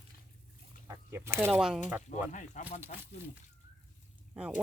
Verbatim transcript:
ตักเก็บมาให้ระวังตักบวชให้สามวันสามคืนอ้าว